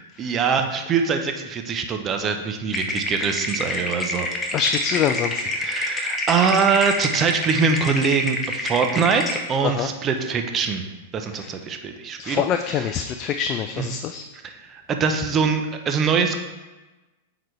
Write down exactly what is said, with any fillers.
Ja, Spielzeit sechsundvierzig Stunden, also er hat mich nie wirklich gerissen, sage ich mal so. Was spielst du denn sonst? Ah, zurzeit spiele ich mit dem Kollegen Fortnite und Aha. Split Fiction. Das sind zurzeit die Spiele, die ich spiele. Fortnite kenne ich, Split Fiction nicht. Was ist das? Das ist so ein also neues